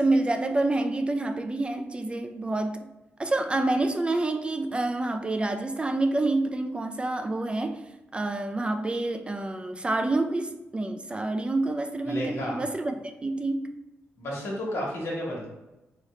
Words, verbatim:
मिल जाता है, पर महंगी तो यहाँ पे भी हैं चीज़ें बहुत। अच्छा अ, मैंने सुना है कि अ, वहाँ पे राजस्थान में कहीं पता नहीं कौन सा वो है, अ, वहाँ पे अ, साड़ियों की नहीं साड़ियों का वस्त्र बंधन लहंगा। वस्त्र बंधन की थी। वैसे तो काफी जगह बनता है।